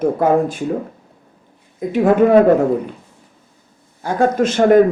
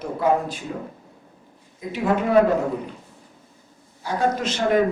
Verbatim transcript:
তো কারণ ছিল। একটি ঘটনার কথা বলি। একাত্তর সালের